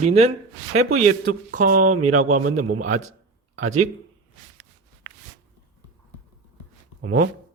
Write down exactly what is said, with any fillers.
우리는 have yet to come이라고 하면은 뭐 아직 아직 뭐